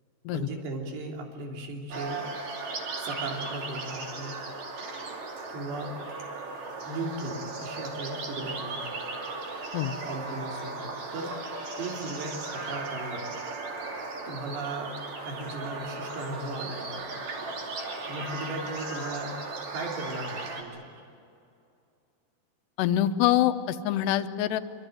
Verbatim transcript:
म्हणजे बरोबर. त्यांचे आपल्याविषयीचे सकारात्मक नकारात्मक किंवा न्यूट्रल असे आपल्याला फीडबॅक येतात. हो. कॉम्प्लिमेंट्स येतात. तर ते फीडबॅक्स हाताळताना तुम्हाला काही जुना विशिष्ट अनुभव आलाय का? या फीडबॅकमुळे तुम्हाला काय परिणाम होतात तुमच्यावर? अनुभव असं म्हणाल तर